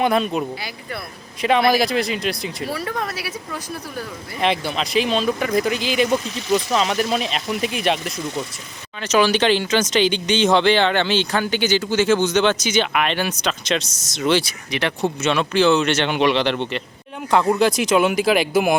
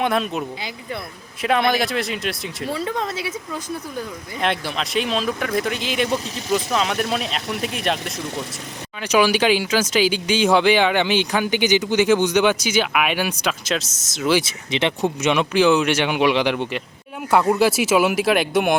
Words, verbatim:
সমাধান করব একদম, সেটা আমাদের কাছে বেশি ইন্টারেস্টিং ছিল। মণ্ডপ আমাদের কাছে প্রশ্ন তুলে ধরবে একদম, আর সেই মণ্ডপটার ভেতরে গিয়েই দেখবো কী কী প্রশ্ন আমাদের মনে এখন থেকেই জাগতে শুরু করছে। মানে চরণদিকার এন্ট্রান্সটা এদিক দিয়েই হবে, আর আমি এখান থেকে যেটুকু দেখে বুঝতে পারছি যে আয়রন স্ট্রাকচারস রয়েছে, যেটা খুব জনপ্রিয় হয়ে উঠেছে এখন কলকাতার বুকে। এলাম কাকুর কাছেই চরণদিকার একদম